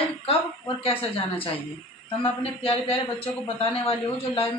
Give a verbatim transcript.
कब और कैसे जाना चाहिए। तो मैं अपने प्यारे प्यारे बच्चों को बताने वाली हूँ जो लाइव